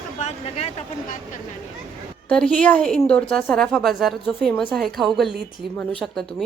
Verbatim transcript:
बाद लगा है तो अपन बात करना नहीं। तर ही आहे इंदोरचा सराफा बाजार, जो फेमस आहे खाऊ गल्ली इथली म्हणू शकता तुम्ही।